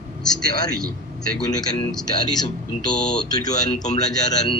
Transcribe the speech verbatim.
setiap hari. Saya gunakan setiap hari untuk tujuan pembelajaran